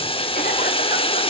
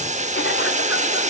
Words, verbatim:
(no speech)